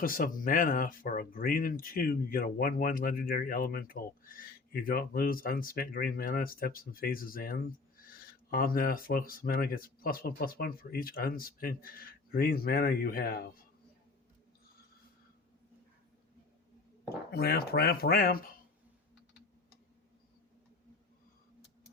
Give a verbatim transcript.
Chalice of Mana for a green and two. You get a one one legendary elemental. You don't lose unspent green mana, steps and phases in. Omnath Locus of Mana gets plus one plus one for each unspent green mana you have. Ramp, ramp, ramp.